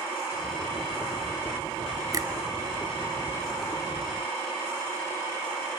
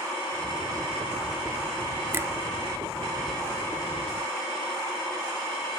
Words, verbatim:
(no speech)